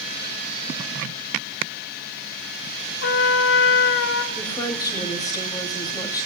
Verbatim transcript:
The French minister was as much